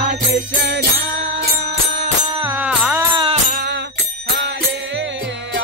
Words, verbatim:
Krishna